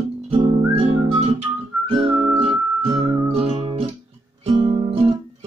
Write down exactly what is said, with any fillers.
(no speech)